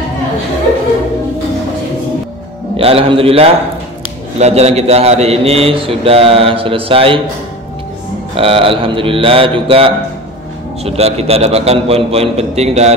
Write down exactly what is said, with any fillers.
Ya, alhamdulillah pelajaran kita hari ini sudah selesai. uh, Alhamdulillah juga sudah kita dapatkan poin-poin penting dari